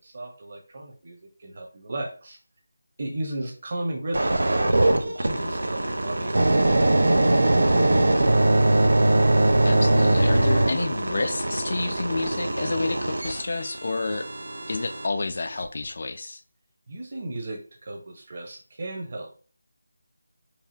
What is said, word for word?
Soft electronic music can help you relax. It uses calming rhythms and gentle tunes to help your body settle down. Absolutely. Are there any risks to using music as a way to cope with stress, or is it always a healthy choice? Using music to cope with stress can help,